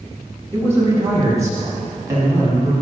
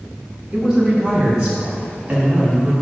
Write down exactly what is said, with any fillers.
It was a retired spot, and money would